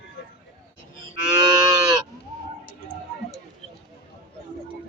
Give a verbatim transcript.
(no speech)